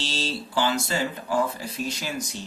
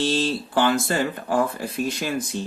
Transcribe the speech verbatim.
The concept of efficiency